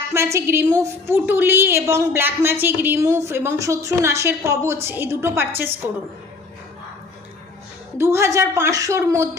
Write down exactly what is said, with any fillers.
Black magic remove পুটুলি এবং black magic remove এবং শত্রু নাশের কবচ এই দুটো পারচেস করুন। দু হাজার পাঁচশোর মধ্যে